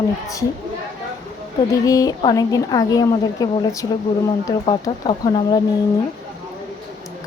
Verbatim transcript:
নিচ্ছি। তো দিদি অনেক দিন আগে আমাদেরকে বলেছিল গুরুমন্ত্র কথা, তখন আমরা নিইনি,